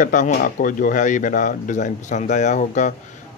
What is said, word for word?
करता हूँ आपको जो है ये मेरा डिज़ाइन पसंद आया होगा